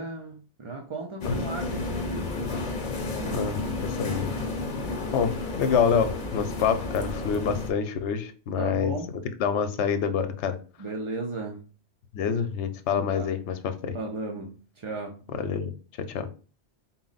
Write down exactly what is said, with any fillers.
Já conta pra lá. Ah, bom, legal, Léo. Nosso papo, cara, fluiu bastante hoje, mas vou ter que dar uma saída agora, cara. Beleza. Beleza? A gente se fala mais aí, mais pra frente. Valeu. Tchau. Valeu. Tchau, tchau.